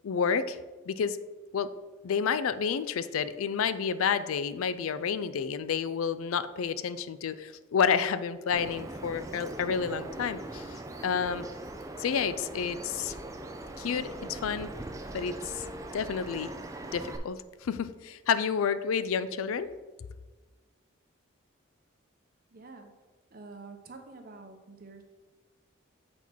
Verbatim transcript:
work because, well, they might not be interested. It might be a bad day, it might be a rainy day, and they will not pay attention to what I have been planning for a, a really long time. Um, so yeah, it's it's cute, it's fun, but it's definitely difficult. Have you worked with young children? Yeah. Uh, talking about their